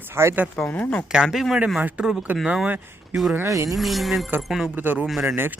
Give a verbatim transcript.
ಸಾಯ್ತಾರಪ್ಪ ಅವನು. ನಾವು ಕ್ಯಾಂಪಿಂಗ್ ಮಾಡಿ ಮಾಸ್ಟರ್ ಹೋಗ್ಬೇಕಂದ್ ನಾವು ಇವ್ರು ಹಂಗೆ ಎನಿಮಿ ಎನಿಮಿ ಅಂತ ಕರ್ಕೊಂಡು ಹೋಗ್ಬಿಡ್ತಾರು. ಮೇಲೆ ನೆಕ್ಸ್ಟ್